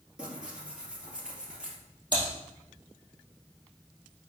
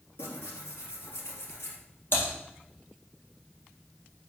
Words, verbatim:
(no speech)